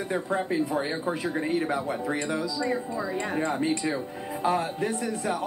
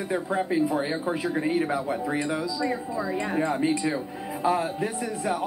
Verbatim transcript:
that they're prepping for you. Of course, you're going to eat about, what, three of those? Three or four, yeah. Yeah, me too. Uh, this is... Uh,